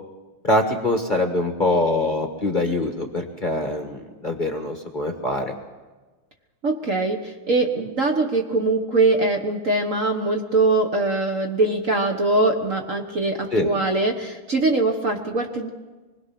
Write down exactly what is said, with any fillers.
Pratico sarebbe un po' più d'aiuto perché, mhmm, davvero non so come fare. Okay, e dato che comunque è un tema molto, uhm, delicato, ma anche Sì. attuale, ci tenevo a farti qualche